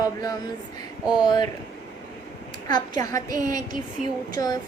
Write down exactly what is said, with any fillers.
problems, और आप चाहते हैं कि फ्यूचर